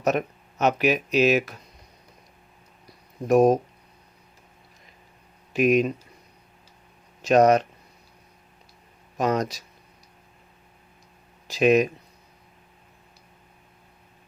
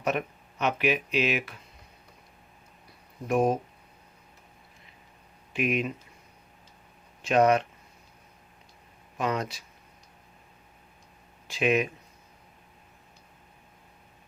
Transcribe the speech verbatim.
पर आपके एक दो तीन चार पाँच छः